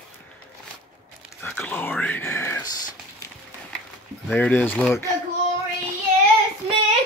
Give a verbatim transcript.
The gloriness. There it is, look. The glorious